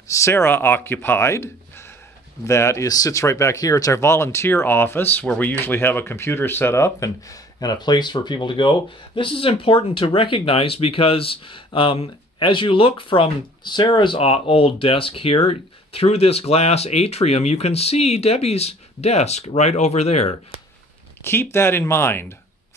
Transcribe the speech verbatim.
Sarah occupied. That is sits right back here. It's our volunteer office where we usually have a computer set up and, and a place for people to go. This is important to recognize because um, as you look from Sarah's old desk here through this glass atrium, you can see Debbie's desk right over there. Keep that in mind.